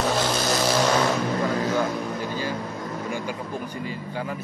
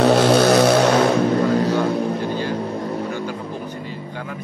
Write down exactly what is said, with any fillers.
Kita juga jadinya benar terkepung sini karena di